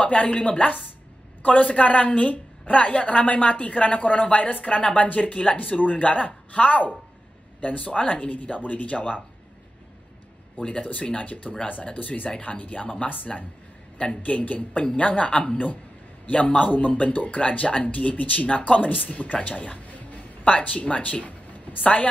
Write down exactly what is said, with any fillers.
Tapi hari lima belas. Kalau sekarang nih, rakyat ramai mati kerana coronavirus, kerana banjir kilat di seluruh negara. How? Dan soalan ini tidak boleh dijawab oleh Datuk Seri Najib Tun Razak, Datuk Seri Zahid Hamidi, Ahmad Maslan dan geng-geng penyanga U M N O yang mahu membentuk kerajaan D A P Cina Komunis di Putrajaya. Pak Cik Mak Cik, saya